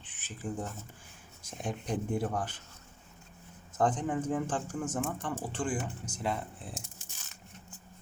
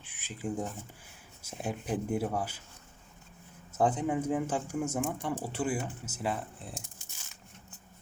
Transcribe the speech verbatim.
Şu şekilde bakın. Mesela el pedleri var. Zaten eldiveni taktığınız zaman tam oturuyor. Mesela e,